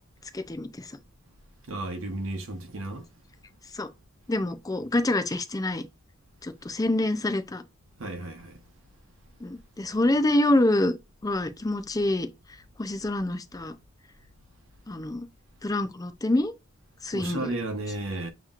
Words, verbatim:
つけてみてさ。ああ、イルミネーション的な。そう。でもこうガチャガチャしてない、ちょっと洗練された。はいはいはい。うん、で、それで夜は気持ちいい星空の下、あの、ブランコ乗ってみ、スイおしゃング。れやね。